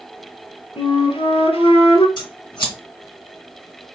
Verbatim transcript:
(no speech)